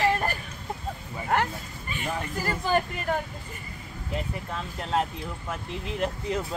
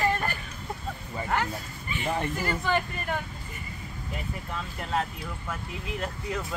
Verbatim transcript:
सिर्फ कैसे काम चलाती हो, पति भी रखती हो।